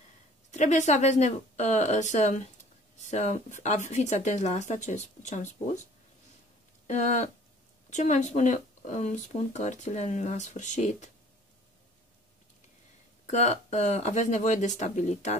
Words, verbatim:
Trebuie să aveți nevo uh, să, să fiți atenți la asta, ce, ce am spus. Uh, ce mai îmi, spune, îmi spun cărțile la sfârșit? Că uh, aveți nevoie de stabilitate.